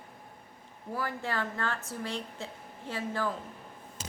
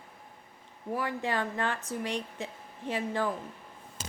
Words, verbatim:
warned them not to make him known.